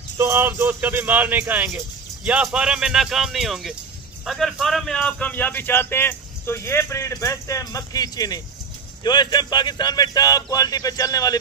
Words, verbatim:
तो आप दोस्त कभी मार नहीं खाएंगे या फार्म में नाकाम नहीं होंगे। अगर फार्म में आप कामयाबी चाहते हैं तो ये ब्रीड बेस्ट है, मक्खी चीनी, जो इस टाइम पाकिस्तान में टॉप क्वालिटी पे चलने वाली